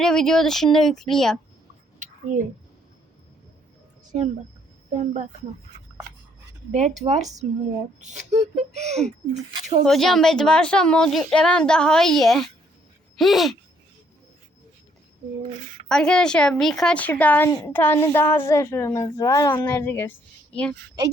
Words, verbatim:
Video dışında yüklüyor. İyi. Sen bak. Ben bakmam. Bedwars mod. Çok hocam Bedwars'a mod yüklemem daha iyi. Arkadaşlar birkaç tane daha zırhımız var. Onları da göstereyim.